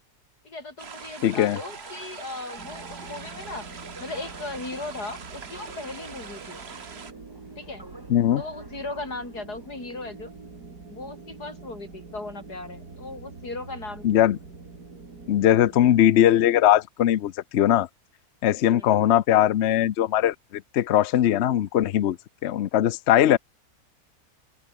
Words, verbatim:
ठीक है, तो तुम मुझे ये ठीक बता है। दो कि अ, वो उस मूवी में ना, मतलब एक हीरो था, उसकी वो पहली मूवी थी, ठीक है। हम्म। तो उस हीरो का नाम क्या था, उसमें हीरो है जो, वो उसकी फर्स्ट मूवी थी कहो ना प्यार है, तो उस हीरो का नाम क्या है? यार, जैसे तुम डीडीएलजे के राज को नहीं भूल सकती हो ना, ऐसे ही हम हम्म। कहो ना प्यार में जो हमारे ऋतिक रोशन जी है ना, उनको नहीं भूल सकते। उनका जो स्टाइल है